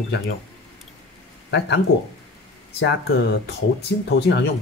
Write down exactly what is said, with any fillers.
不想用。来，糖果加个头巾，头巾好像用